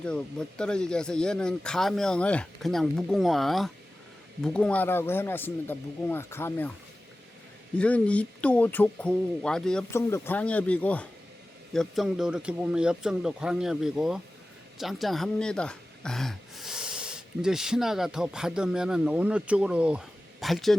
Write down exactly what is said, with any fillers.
못 떨어지게 해서 얘는 가명을 그냥 무궁화 무궁화라고 해놨습니다. 무궁화 가명. 이런 잎도 좋고 아주 엽성도 광엽이고, 엽성도 이렇게 보면 엽성도 광엽이고 짱짱합니다. 이제 신화가 더 받으면은 어느 쪽으로 발전이